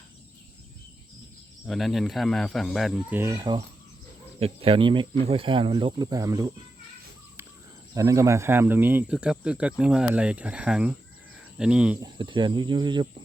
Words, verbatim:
วันนั้นเห็นข้ามาฝั่งบ้านเจ๊เขาแต่แถวนี้ไม่ไม่ค่อยข้ามมันรกหรือเปล่าไม่รู้ตอนนั้นก็มาข้ามตรงนี้กึกกักกึกกักนี่ว่าอะไรกระถางไอ้นี่สะเทือนยุบยุบยุบ